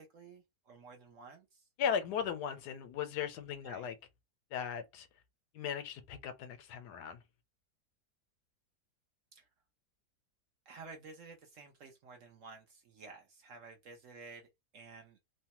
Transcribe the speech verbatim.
Or more than once? Yeah, like more than once. And was there something that like that you managed to pick up the next time around? Have I visited the same place more than once? Yes. Have I visited and